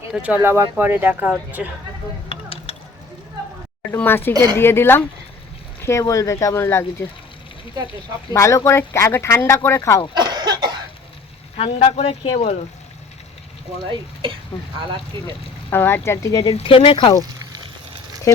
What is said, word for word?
তো চলো আবার পরে দেখা হচ্ছে। একটু মাসিকে দিয়ে দিলাম, খেয়ে বলবে কেমন লাগছে। ভালো করে আগে ঠান্ডা করে খাও, ঠান্ডা করে খেয়ে বলো। আচ্ছা ঠিক আছে, থেমে খাও।